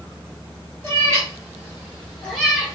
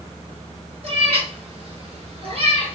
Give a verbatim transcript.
(no speech)